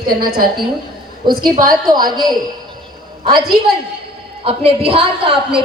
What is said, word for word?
करना चाहती हूँ। उसके बाद तो आगे आजीवन अपने बिहार का अपने